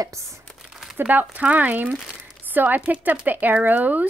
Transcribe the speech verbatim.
It's about time. So I picked up the arrows.